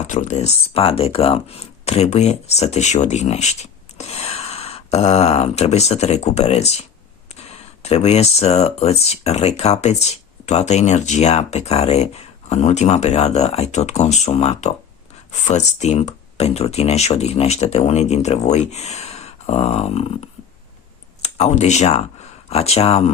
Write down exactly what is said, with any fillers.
patru de spade, că trebuie să te și odihnești. Uh, trebuie să te recuperezi. Trebuie să îți recapeți toată energia pe care în ultima perioadă ai tot consumat-o. Fă-ți timp pentru tine și odihnește-te. Unii dintre voi uh, au deja acea